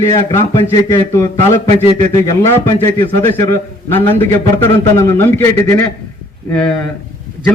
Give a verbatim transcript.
ಗ್ರಾಮ ಪಂಚಾಯತಿ ಆಯ್ತು, ತಾಲೂಕ್ ಪಂಚಾಯತಿ ಆಯ್ತು, ಎಲ್ಲಾ ಪಂಚಾಯತಿ ಸದಸ್ಯರು ನನ್ನೊಂದಿಗೆ ಬರ್ತಾರಂತ ನನ್ನ ನಂಬಿಕೆ ಇಟ್ಟಿದ್ದೇನೆ.